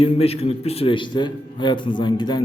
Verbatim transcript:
yirmi beş günlük bir süreçte hayatınızdan giden